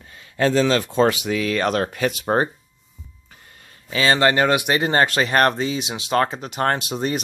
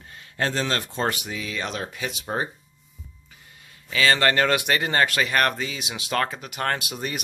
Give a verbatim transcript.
And then, of course, the other Pittsburgh. And I noticed they didn't actually have these in stock at the time, so these